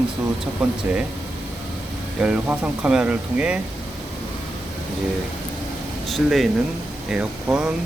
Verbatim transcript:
함수 첫 번째, 열화상 카메라를 통해 이제 실내에 있는 에어컨,